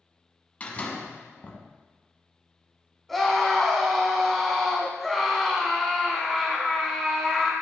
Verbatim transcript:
(no speech)